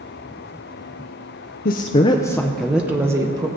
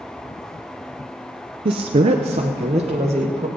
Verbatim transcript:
The spirit sunk a little as he put